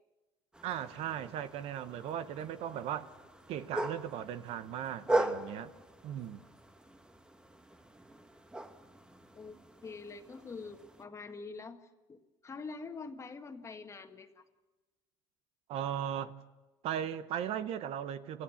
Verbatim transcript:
อ่าใช่ใช่ก็แนะนำเลยเพราะว่าจะได้ไม่ต้องแบบว่าเกะกะเรื่องกระเป๋าเดินทางมากอะไรอย่างเงี้ยอืมโอเคเลยก็คือประมาณนี้แล้วคราวที่แล้วพี่บอลไปพี่บอลไปนานไหมคะเออไปไปไล่เลี่ยกับเราเลยคือ